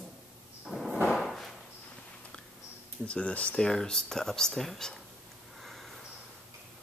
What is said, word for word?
These are the stairs to upstairs.